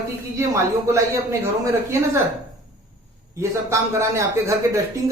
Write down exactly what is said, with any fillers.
कीजिए, मालियों को लाइए, अपने घरों में रखिए ना सर। ये सब काम कराने, आपके घर के डस्टिंग